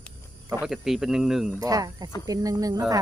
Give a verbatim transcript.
เขาก็จะตีเป็นหนึ่งหนึ่งบ่ค่ะก็สิเป็นหนึ่งหนึ่งเนาะค่ะ